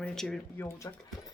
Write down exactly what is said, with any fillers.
Böyle çevirip iyi olacak.